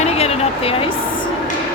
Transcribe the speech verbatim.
Trying to get it up the ice.